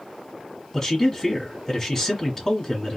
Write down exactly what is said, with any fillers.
But she did fear that if she simply told him that